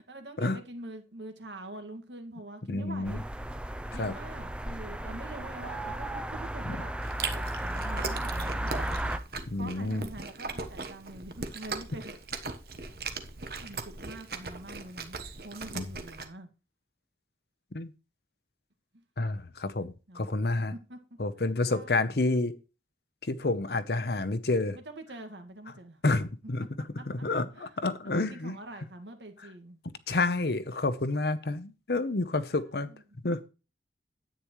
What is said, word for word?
เออต้องกลับไปกินมื้อมื้อเช้าวันรุ่งขึ้นเพราะว่ากินไม่ไหวอืมครับเพราะว่าคือเราไม่รู้เลยว่าเขาพูดถึงแบบอืเพราะอาหารจากคนไทยมเราก็จัดจานเลยเนื้อไม่เป็นมันสุกมากของเรามากเลยนะเพราะมันเป็นหมูนะอืมอ่าครับผมขเนาะ อบคุณมากฮะโอ้เป็นประสบการณ์ที่ที่ผมอาจจะหาไม่เจอ ไม่ต้องไปเจอค่ะไม่ต้องไปเจอหนูไปกินของอร่อยค่ะเมื่อไปจีนใช่ขอบคุณมากครับเออมีความสุขมาก